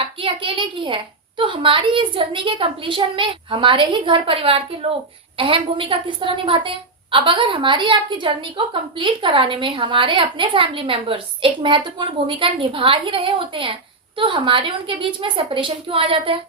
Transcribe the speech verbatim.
आपकी अकेले की है, तो हमारी इस जर्नी के कंप्लीशन में हमारे ही घर परिवार के लोग अहम भूमिका किस तरह निभाते हैं। अब अगर हमारी आपकी जर्नी को कंप्लीट कराने में हमारे अपने फैमिली मेंबर्स एक महत्वपूर्ण भूमिका निभा ही रहे होते हैं, तो हमारे उनके बीच में सेपरेशन क्यों आ जाता है।